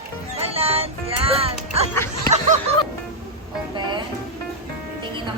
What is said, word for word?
Balance. Yan. Open. Tingin